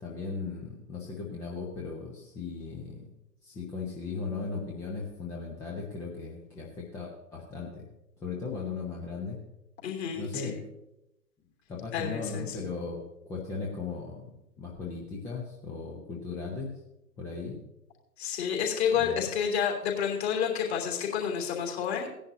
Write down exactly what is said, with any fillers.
También, no sé qué opinás vos, pero si, si coincidís o no en opiniones fundamentales, creo que, que afecta bastante, sobre todo cuando uno es más grande. No Ujú, sí, sé, capaz que tal no, vez ¿no? es. Pero cuestiones como más políticas o culturales, por ahí. Sí, es que igual, es eh, que ya de pronto lo que pasa es que cuando uno está más joven,